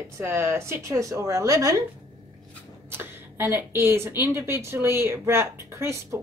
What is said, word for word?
It's a citrus or a lemon, and it is an individually wrapped crisp